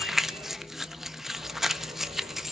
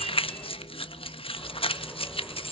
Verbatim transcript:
(no speech)